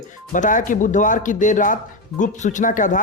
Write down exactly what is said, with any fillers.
बताया कि बुधवार की देर रात गुप्त सूचना के आधार